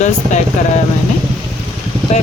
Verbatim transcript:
दस पैक कराया मैंने।